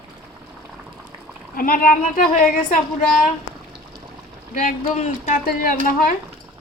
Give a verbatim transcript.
আমার রান্নাটা হয়ে গেছে আপুরা, এটা একদম তাড়াতাড়ি রান্না হয়।